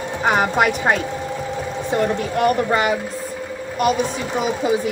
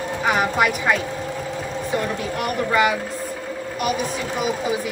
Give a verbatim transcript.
uh, by type. So it'll be all the rugs, all the super cozy